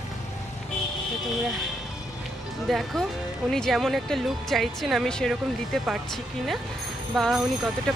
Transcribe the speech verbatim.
তোমরা দেখো উনি যেমন একটা লুক চাইছেন আমি সেরকম দিতে পারছি কিনা বা উনি কতটা